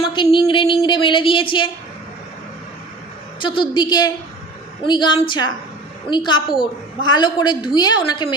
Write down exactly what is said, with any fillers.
আমাকে নিংড়ে নিংড়ে মেলে দিয়েছে চতুর্দিকে। উনি গামছা, উনি কাপড় ভালো করে ধুয়ে ওনাকে